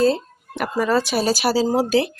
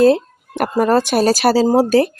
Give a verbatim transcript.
আপনারাও চাইলে ছাদের মধ্যে